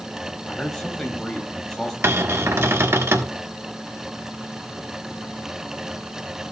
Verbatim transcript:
I heard something breathe. I saw something.